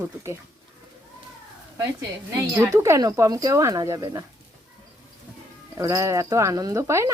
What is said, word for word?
ভুতু কে হয়েছে নেই ভুতু কেন পম কেও আনা যাবে না, ওরা এত আনন্দ পায় না।